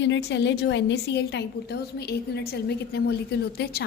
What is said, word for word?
Unit cell है जो N A C L type होता है, उसमें एक यूनिट सेल में कितने मॉलिक्यूल होते हैं?